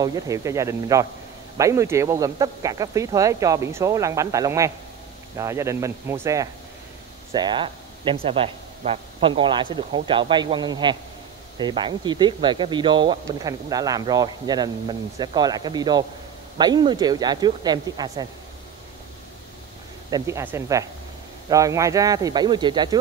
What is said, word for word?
giới thiệu cho gia đình mình rồi. bảy mươi triệu bao gồm tất cả các phí thuế cho biển số lăn bánh tại Long An. Rồi, gia đình mình mua xe sẽ đem xe về và phần còn lại sẽ được hỗ trợ vay qua ngân hàng. Thì bản chi tiết về cái video á, bên Khanh cũng đã làm rồi, gia đình mình sẽ coi lại cái video. Bảy mươi triệu trả trước đem chiếc Ascent đem chiếc Ascent về. Rồi ngoài ra thì bảy mươi triệu trả trước